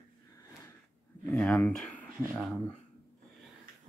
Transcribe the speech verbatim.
And um,